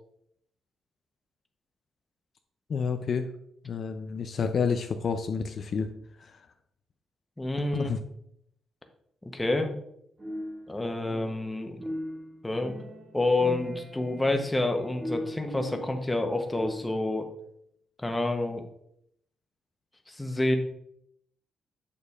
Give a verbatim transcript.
Ja, okay. Ähm, ich sag ehrlich, ich verbrauche so mittelfiel. Hm, okay. Ähm, ja. Und du weißt ja, unser Trinkwasser kommt ja oft aus so, keine Ahnung, See.